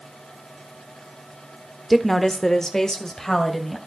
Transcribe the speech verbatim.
Dick noticed that his face was pallid in the